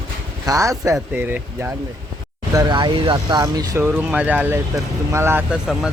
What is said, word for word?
खास आहे ते रे जान. तर आई आता आम्ही शोरूम मध्ये आले तर तुम्हाला आता समज